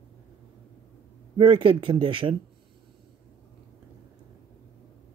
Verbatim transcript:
Very good condition.